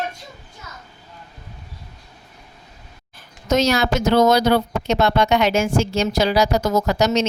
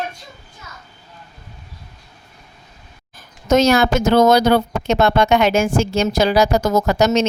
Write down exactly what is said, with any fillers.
तो यहाँ पे ध्रुव और ध्रुव के पापा का हाइड एंड सीक गेम चल रहा था, तो वो ख़त्म भी नहीं